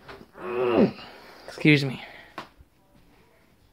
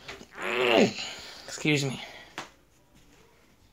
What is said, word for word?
Excuse me.